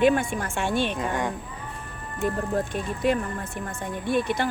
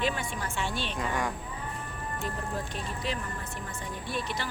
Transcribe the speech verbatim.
Dia masih masanya kan. Oh. Dia berbuat kayak gitu emang masih masanya dia, kita